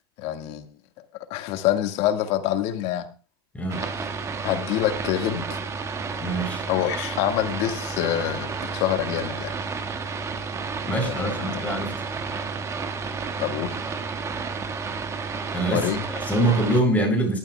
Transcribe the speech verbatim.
يعني بسألني السؤال ده فتعلمنا يعني. اه هديلك هنت. ماشي. هو عمل ديس آه، اتشهر جامد يعني. ماشي خلاص انا كده عرفت. طب قول. انا لسه وريني. بس هم كلهم بيعملوا